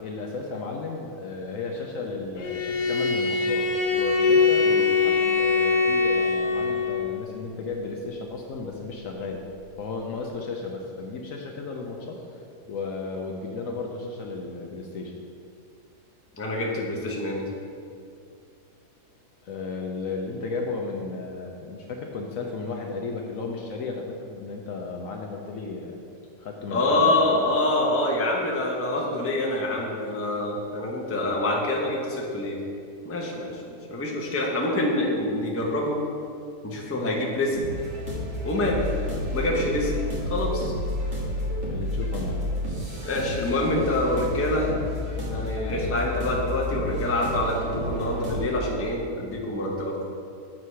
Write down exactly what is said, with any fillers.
الاساس يا معلم هي شاشه للشاشه كمان للمواصلات، والشاشه في معلم الناس ان انت جايب بلاي ستيشن اصلا بس مش شغال، فهو ناقص له شاشه بس، فنجيب شاشه كده للماتشات وتجيب لنا برضه شاشه للبلاي ستيشن. انا جبت البلاي ستيشن امتى؟ اللي انت جايبه من مش فاكر، كنت سالته من واحد قريبك اللي هو مش شاريه، اللي انت معلم قلت لي خدته من اه اه اه يا عم ده انا واخده ليا انا يا عم، انا كنت وبعد كده انا جبت سيرته ليه؟ ماشي ماشي ماشي مفيش مشكله، احنا ممكن نجربه نشوف له هيجيب رزق ومال، ما جابش رزق خلاص نشوف ماشي. المهم انت والرجاله يعني اخلع انت بقى دلوقتي، والرجاله عدوا على النهارده بالليل عشان ايه؟ اديكم مرتبات.